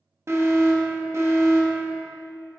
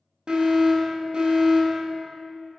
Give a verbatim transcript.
(no speech)